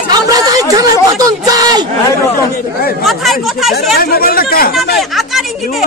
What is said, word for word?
আমরা চাই খানের পতন চাই। কোথায় কোথায় শেখ হাসিনার নামে আকার ইঙ্গিতে